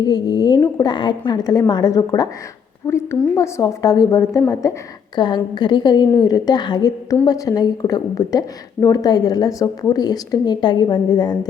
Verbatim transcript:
ಈಗ ಏನು ಕೂಡ ಆ್ಯಡ್ ಮಾಡ್ದಲೇ ಮಾಡಿದ್ರು ಕೂಡ ಪೂರಿ ತುಂಬ ಸಾಫ್ಟಾಗಿ ಬರುತ್ತೆ ಮತ್ತು ಕ ಗರಿ ಗರಿನೂ ಇರುತ್ತೆ, ಹಾಗೆ ತುಂಬ ಚೆನ್ನಾಗಿ ಕೂಡ ಉಬ್ಬುತ್ತೆ. ನೋಡ್ತಾ ಇದ್ದೀರಲ್ಲ, ಸೊ ಪೂರಿ ಎಷ್ಟು ನೀಟಾಗಿ ಬಂದಿದೆ ಅಂತ.